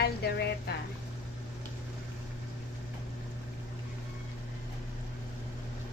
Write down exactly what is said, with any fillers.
Caldereta.